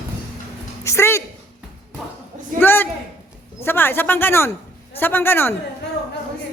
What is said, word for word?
Straight. Good. Isa pa, isa pang ganon. Isa pang ganon.